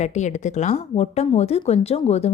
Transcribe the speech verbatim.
தட்டி எடுத்துக்கலாம். ஒட்டும் போது கொஞ்சம் கோதுமை